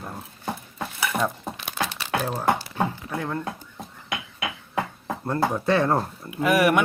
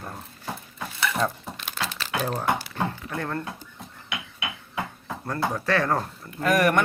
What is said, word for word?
ครับแต่ว่าอันนี้มันมันบ่แต่เนาะเออมัน